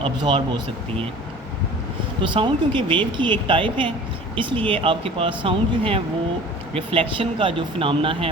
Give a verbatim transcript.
Absorb हो सकती हैं। तो साउंड क्योंकि वेव की एक टाइप है, इसलिए आपके पास साउंड जो है वो रिफ्लेक्शन का जो फिनोमेना है